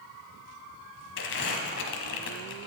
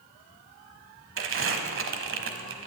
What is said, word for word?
(no speech)